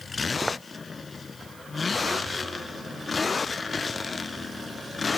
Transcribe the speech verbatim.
(no speech)